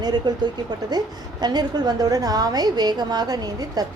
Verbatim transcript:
தண்ணீருக்குள் தூக்கிப்பட்டது. தண்ணீருக்குள் வந்தவுடன் ஆமை வேகமாக நீந்தி தப்பி